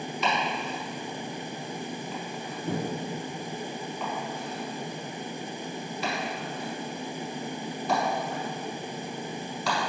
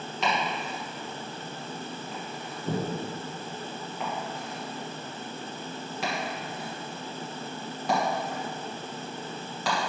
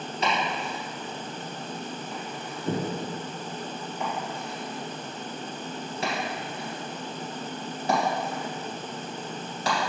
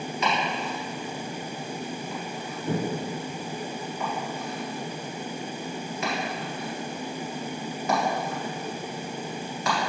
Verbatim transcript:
(no speech)